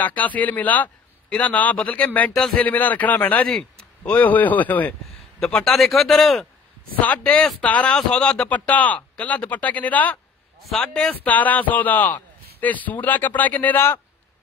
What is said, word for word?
टाका सेल मिला इहदा नाम बदल के मेंटल सेल मिला रखना पैना जी। ओए होए होए होए दुपट्टा देखो इधर साढ़े सतारा सौ का दुपट्टा, कला दुपट्टा किन्ने दा साढ़े सतारा सौ का। ते सूट का कपड़ा किन्ने दा